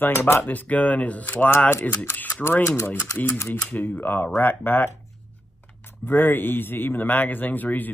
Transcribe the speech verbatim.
thing about this gun is the slide is extremely easy to uh, rack back. Very easy. Even the magazines are easy